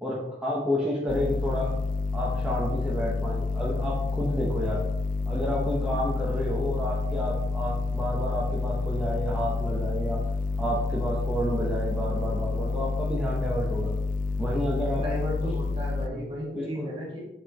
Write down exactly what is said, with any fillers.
और हाँ, कोशिश करें कि थोड़ा आप शांति से बैठ पाएँ। अगर आप खुद देखो यार, अगर आप कोई काम कर रहे हो और आपके आप आप बार-बार आपके पास कोई आए या हाथ लगाए या आपके पास फ़ोन बजाए बार-बार, बार-बार, तो आपका भी ध्यान डाइवर्ट होगा। वहीं अगर आप डाइवर्ट तो होता है भाई, वही चीज़ है ना कि